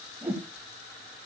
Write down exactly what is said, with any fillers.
(no speech)